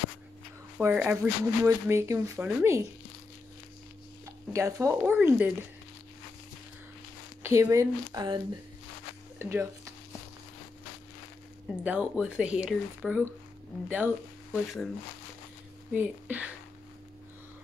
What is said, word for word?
where everyone was making fun of me. Guess what Warren did? Came in and just dealt with the haters, bro. Dealt with them. Wait.